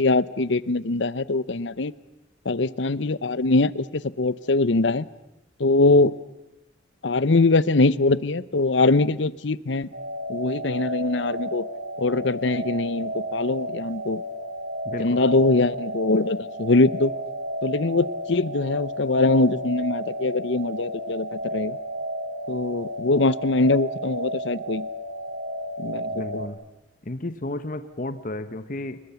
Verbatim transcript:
आज की डेट में जिंदा है, तो वो कहीं ना कहीं पाकिस्तान की जो आर्मी है उसके सपोर्ट से वो जिंदा है। तो आर्मी भी वैसे नहीं छोड़ती है, तो आर्मी के जो चीफ हैं वही कहीं ना कहीं उन्हें आर्मी को ऑर्डर करते हैं कि नहीं इनको पालो या इनको चंदा दो या इनको और ज़्यादा सहूलियत दो। तो लेकिन वो चीफ जो है उसका बारे में मुझे सुनने में आया था कि अगर ये मर जाए तो ज़्यादा बेहतर रहेगा। तो वो मास्टरमाइंड है, वो खत्म होगा तो शायद कोई बेनिफिट हो। बिल्कुल, इनकी सोच में खोट तो है, क्योंकि